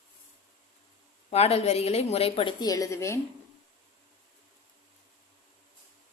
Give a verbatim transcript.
பாடல் வரிகளை முறைப்படுத்தி எழுதுவேன்.